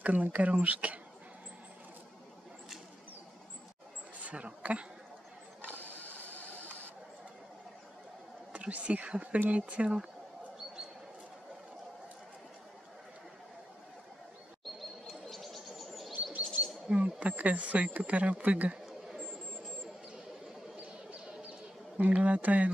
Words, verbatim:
на кормушке. Сорока. Трусиха прилетела. Вот такая сойка-торопыга. Глотает